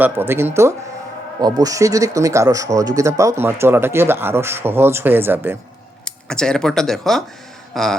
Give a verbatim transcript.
চলার পথে কিন্তু অবশ্যই যদি তুমি কারো সহযোগিতা পাও তোমার চলাটা কী হবে আরও সহজ হয়ে যাবে। আচ্ছা এরপরটা দেখো